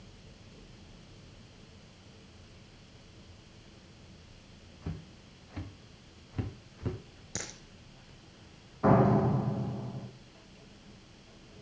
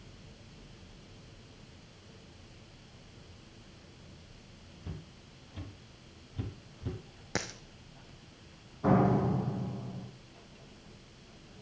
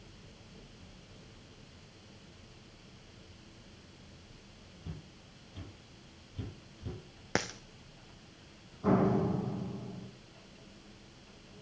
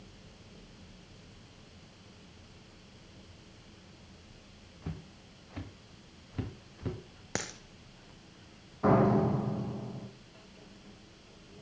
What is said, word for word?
(no speech)